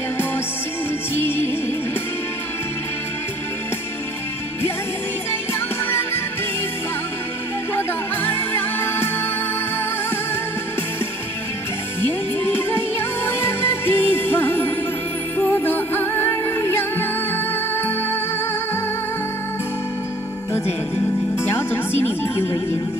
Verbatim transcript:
我心境，愿你在遥远的地方过得安然，愿你在遥远的地方过得安然。多謝有一種思念叫佢演。